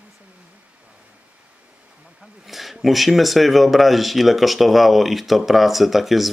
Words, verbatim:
Musimy sobie wyobrazić, ile kosztowało ich to pracy takie